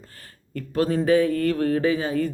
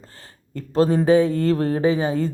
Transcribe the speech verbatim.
ഇപ്പോൾ നിൻ്റെ ഈ വീട് ഞാൻ ഈ